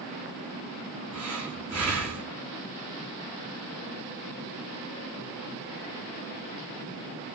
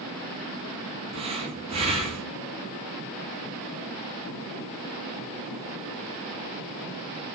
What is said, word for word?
(no speech)